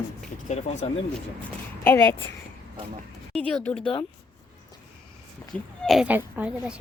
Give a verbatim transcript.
Peki telefon sende mi duracak? Evet. Tamam. Video durdu. Peki. Evet arkadaşlar.